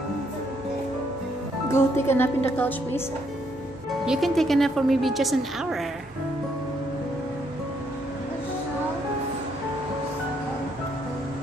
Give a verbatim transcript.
Go take a nap in the couch, please. You can take a nap for maybe just an hour.